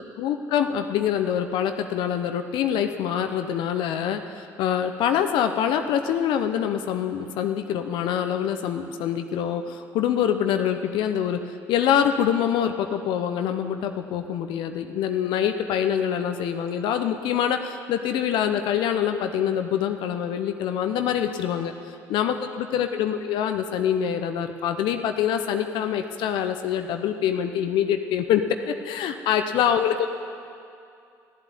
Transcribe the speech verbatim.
தூக்கம் அப்படிங்கிற அந்த ஒரு பழக்கத்தினால, அந்த ரொட்டீன் லைஃப் மாறுறதுனால, அ பல ச பல பிரச்சனைகள வந்து நம்ம சம் சந்திக்கிறோம். மன அளவுல சம் சந்திக்கிறோம். குடும்ப உறுப்பினர்கள்கிட்டயும் அந்த ஒரு எல்லாரும் குடும்பமா ஒரு பக்கம் போவாங்க. நம்ம மட்டும் அப்ப போக முடியாது. இந்த நைட்டு பயணங்கள் எல்லாம் செய்வாங்க. ஏதாவது முக்கியமான இந்த திருவிழா, இந்த கல்யாணம்லாம் பார்த்தீங்கன்னா, இந்த புதன்கிழமை, வெள்ளிக்கிழமை அந்த மாரி வச்சுருவாங்க. நமக்கு குடுக்குற விடுமுறையா அந்த சனி, ஞாயிறா தான் இருக்கும். அதுலயும் பார்த்தீங்கன்னா, சனிக்கிழமை எக்ஸ்ட்ரா வேலை செஞ்சா டபுள் பேமெண்ட், இம்மீடியேட் பேமெண்ட். ஆக்சுவலா அவங்களுக்கு